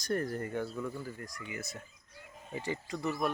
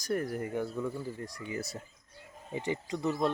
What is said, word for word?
এই যে এই গাছগুলো কিন্তু বেঁচে গিয়েছে। এটা একটু দুর্বল